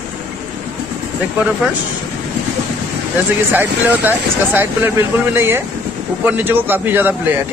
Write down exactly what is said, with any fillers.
देख पा रहे हो फ्रेंड्स, जैसे कि साइड प्ले होता है, इसका साइड प्ले बिल्कुल भी नहीं है, ऊपर नीचे को काफी ज्यादा प्ले है।